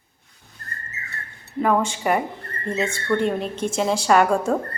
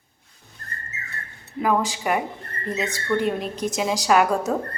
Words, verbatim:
নমস্কার, village food unique কিচেনে স্বাগত।